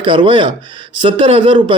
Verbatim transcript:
कारवाया सत्तर हजार रुपये